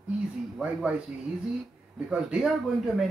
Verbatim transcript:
easy. Why do I say easy? Because they are going to